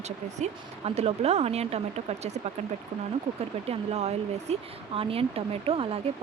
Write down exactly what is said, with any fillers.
చెప్పేసి అంతలోపల onion tomato cut చేసి పక్కన పెట్టుకున్నాను. కుక్కర్ పెట్టి అందులో ఆయిల్ వేసి ఆనియన్ టమాటో అలాగే